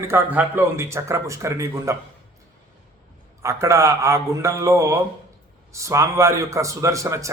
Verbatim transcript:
ఘాట్లో ఉంది చక్ర పుష్కరిణి గుండం. అక్కడ ఆ గుండంలో స్వామివారి యొక్క సుదర్శన